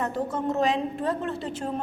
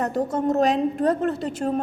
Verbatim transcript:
satu kongruen dua puluh tujuh